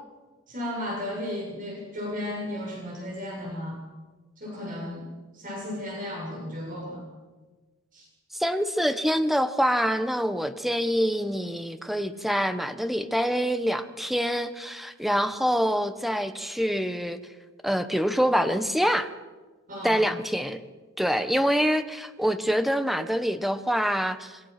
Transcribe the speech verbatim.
像马德里那周边，你有什么推荐的吗？就可能三四天那样子，你觉得够吗？三四天的话，那我建议你可以在马德里待两天，然后再去呃，比如说瓦伦西亚待两嗯天。对，因为我觉得马德里的话。